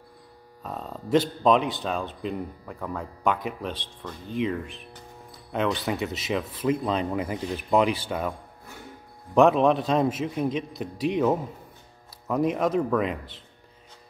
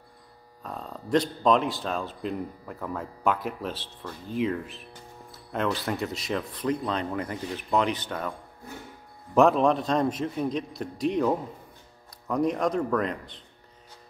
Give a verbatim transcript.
Uh, this body style has been like on my bucket list for years. I always think of the Chev Fleetline when I think of this body style. But a lot of times you can get the deal on the other brands.